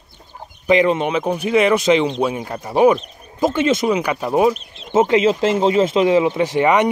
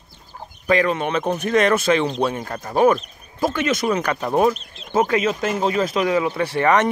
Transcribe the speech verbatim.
pero no me considero ser un buen encantador. ¿Por qué yo soy un encantador? Porque yo tengo, yo estoy desde los trece años.